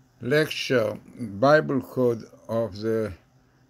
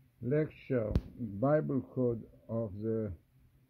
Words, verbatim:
lecture, Bible Code of the